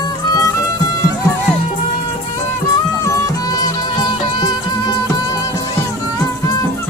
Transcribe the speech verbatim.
(no speech)